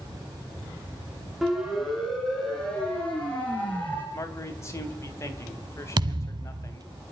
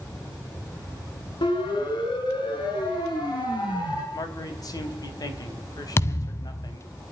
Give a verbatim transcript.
Marguerite seemed to be thinking, for she answered nothing.